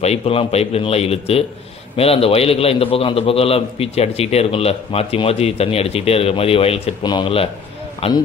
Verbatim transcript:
பைப்பெல்லாம் pipe லைன்லாம் இழுத்து மேலே அந்த வயலுக்கெல்லாம் இந்த பக்கம் அந்த பக்கம்லாம் பீச்சி அடிச்சுக்கிட்டே இருக்கும்ல, மாற்றி மாற்றி தண்ணி அடிச்சுக்கிட்டே இருக்கிற மாதிரி வயல் செட் பண்ணுவாங்கள்ல, அந்த